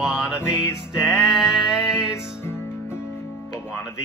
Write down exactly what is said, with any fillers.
One of these days, but one of these